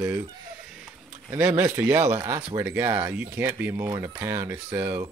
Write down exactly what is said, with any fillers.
do. And then Mister Yeller, I swear to God, you can't be more than a pound or so